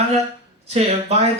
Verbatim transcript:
Siyempre, bahay